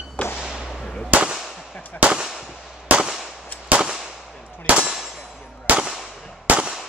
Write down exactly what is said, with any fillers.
There it is. twenty